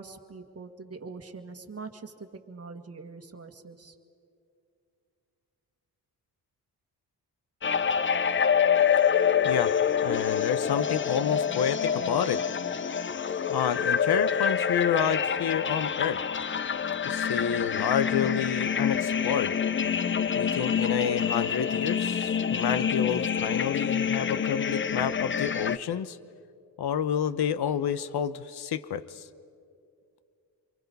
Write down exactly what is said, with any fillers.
people to the ocean as much as the technology or resources. Yeah, and there's something almost poetic about it. An entire country right here on Earth is still largely unexplored. Do you think in a hundred years humanity will finally have a complete map of the oceans? Or will they always hold secrets?